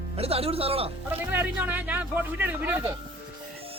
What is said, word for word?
അടുത്ത അടിപൊളി സാധനമാണോ? നിങ്ങൾ അറിഞ്ഞോണേ, ഞാൻ ഫോട്ടോ വീഡിയോ എടുക്കും വീഡിയോ എടുക്കും